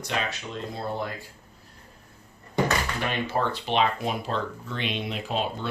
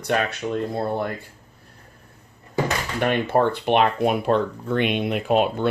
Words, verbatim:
It's actually more like nine parts black, one part green. They call it